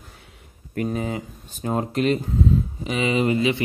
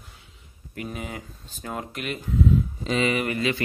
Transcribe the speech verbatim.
പിന്നെ സ്നോർക്കിൽ വലിയ